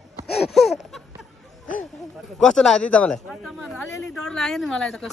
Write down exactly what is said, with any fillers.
कस्तो लाग्यो तपाईँलाई? अलिअलि डर लाग्यो नि मलाई त।